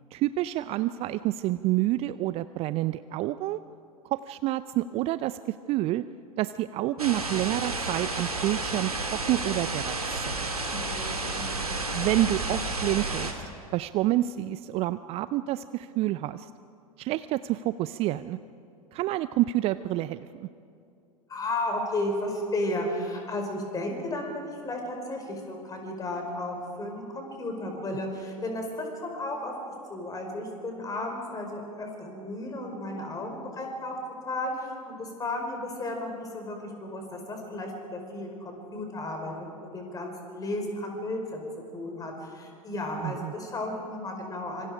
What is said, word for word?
Typische Anzeichen sind müde oder brennende Augen, Kopfschmerzen oder das Gefühl, dass die Augen nach längerer Zeit am Bildschirm trocken oder gereizt sind. Wenn du oft blinzelst, verschwommen siehst oder am Abend das Gefühl hast, schlechter zu fokussieren, kann eine Computerbrille helfen. Ah, okay, verstehe. Also ich denke, dann bin ich vielleicht tatsächlich so ein Kandidat auch für die Computerbrille, denn das trifft schon auch auf mich zu. Also ich bin abends also öfter müde und meine Augen brennen auch total und es war mir bisher noch nicht so wirklich bewusst, dass das vielleicht mit der vielen Computerarbeit und mit dem ganzen Lesen am Bildschirm zu tun hat. Ja, also Mhm. das schaue ich mir mal genauer an.